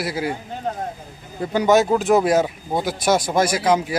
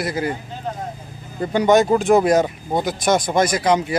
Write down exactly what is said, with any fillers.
विपिन भाई good job यार, बहुत अच्छा सफाई से काम किया।